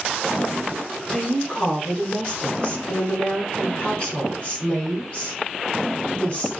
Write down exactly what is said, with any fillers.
Can you call the domestics in an American household slaves? Listen.